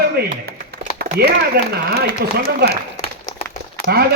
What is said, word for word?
இல்லை. ஏன் அதன்னா இப்ப சொன்ன